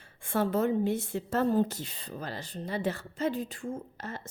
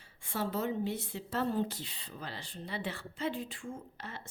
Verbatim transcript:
symbole, mais c'est pas mon kiff. Voilà, je n'adhère pas du tout à